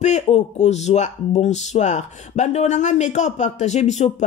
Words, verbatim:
Pe okozwa bonsoir. Bande onanga meka o partager biso